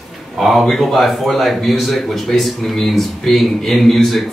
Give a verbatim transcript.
Uh, we go by For Life Music, which basically means being in music